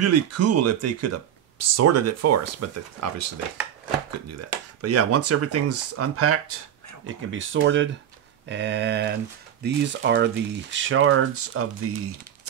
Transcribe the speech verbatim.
really cool if they could have sorted it for us, but the, obviously they couldn't do that. But yeah, once everything's unpacked, it can be sorted. And these are the shards of the